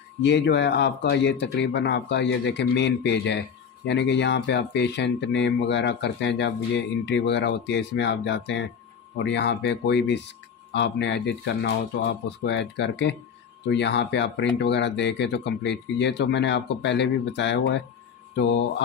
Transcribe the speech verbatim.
ये जो है आपका ये तकरीबन आपका ये देखें मेन पेज है, यानी कि यहाँ पे आप पेशेंट नेम वगैरह करते हैं, जब ये एंट्री वगैरह होती है इसमें आप जाते हैं और यहाँ पे कोई भी आपने एडिट करना हो तो आप उसको ऐड करके तो यहाँ पे आप प्रिंट वगैरह दे के तो कंप्लीट। ये तो मैंने आपको पहले भी बताया हुआ है। तो